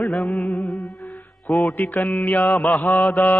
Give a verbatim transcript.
కోటి కన్యా మహాదా